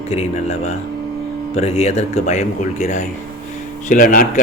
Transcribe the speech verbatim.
இருக்கிறேன் அல்லவா, பிறகு எதற்கு பயம் கொள்கிறாய்? சில நாட்கள்